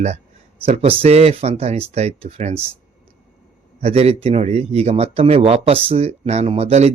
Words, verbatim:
ಸ್ವಲ್ಪ ಸೇಫ್ ಅಂತ ಅನಿಸ್ತಾ ಇತ್ತು ಫ್ರೆಂಡ್ಸ್. ಅದೇ ರೀತಿ ನೋಡಿ, ಈಗ ಮತ್ತೊಮ್ಮೆ ವಾಪಸ್ ನಾನು ಮೊದಲಿದ್ದ